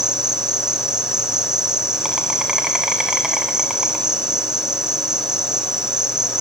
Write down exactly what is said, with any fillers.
(no speech)